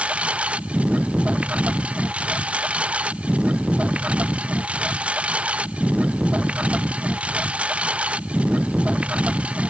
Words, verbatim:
(no speech)